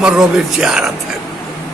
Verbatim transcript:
আমার রবের চেহারা থাকবে।